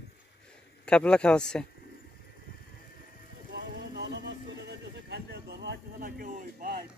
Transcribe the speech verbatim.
ক্যাপলা খাওয়াচ্ছে।